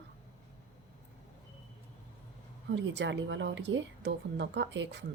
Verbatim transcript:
और ये जाली वाला, और ये दो फंदों का एक फंदा।